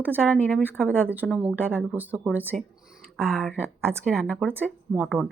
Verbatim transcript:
তো যারা নিরামিষ খাবে তাদের জন্য মুগ ডাল আলু পোস্ত করেছে। আর আজকে রান্না করেছে মটন।